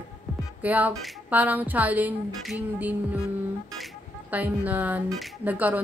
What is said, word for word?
Kaya parang challenging din yung time na nagkaroon